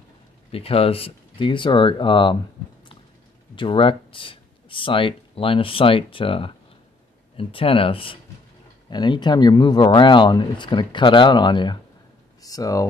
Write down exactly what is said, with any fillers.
because these are um, direct sight, line of sight uh, antennas, and anytime you move around, it's going to cut out on you. So